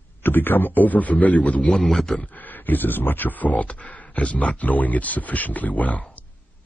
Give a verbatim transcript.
To become overfamiliar with one weapon is as much a fault as not knowing it sufficiently well.